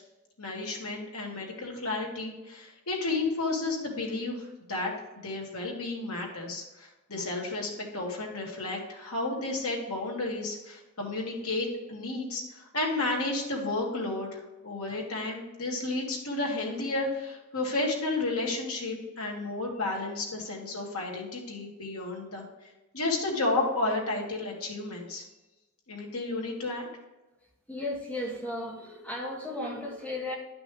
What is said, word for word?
nourishment, and medical clarity, it reinforces the belief that their well being matters. The self respect often reflect how they set boundaries, communicate needs, and manage the workload. Over a time, this leads to the healthier professional relationship and more balanced sense of identity beyond the just a job or a title achievements. Anything you need to add? Yes, yes. Uh, I also want to say that.